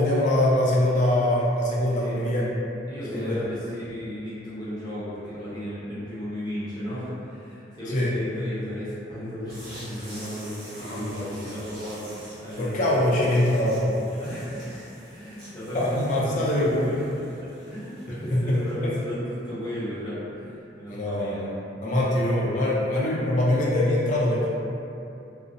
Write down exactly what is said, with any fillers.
la, la seconda, la seconda non mi viene. Io spero che avessi vinto quel gioco perché alla fine nel, nel primo lui vince, no? Se avessi Sì. detto io sarei sparito al cento per cento come quando ho vinto il primo gioco di Star Wars. Col Eh, cavolo ci rientra. Dopo aver Ah, visto, ammazzate pure. dopo aver visto tutto quello, cioè, mamma mia. No, no, ma ti- ma- ma lui probabilmente è rientrato perché